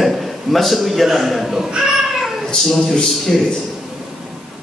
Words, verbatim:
መስሉ እየላለ ያለው it's not your spirit